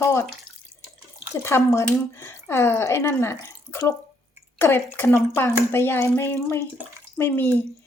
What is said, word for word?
ทอดจะทำเหมือนเอ่อไอ้นั่นน่ะคลุกเกล็ดขนมปังแต่ยายไม่ไม่ไม่มี